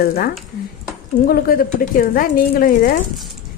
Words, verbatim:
அதுதான். உங்களுக்கு இது பிடிச்சிருந்தா நீங்களும் இதை